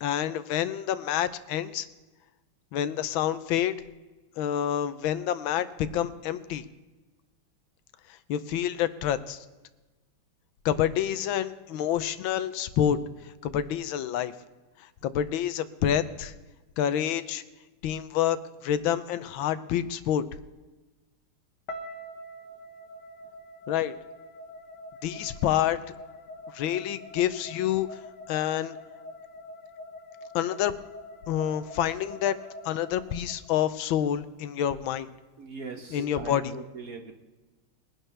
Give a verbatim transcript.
And when the match ends, when the sound fade, uh, when the mat become empty, you feel the trust. Kabaddi is an emotional sport. Kabaddi is a life. Kabaddi is a breath, courage, teamwork, rhythm, and heartbeat sport. Right? These part really gives you an another uh, finding that another piece of soul in your mind, Yes, in your I body. totally agree.